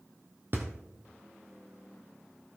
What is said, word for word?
(no speech)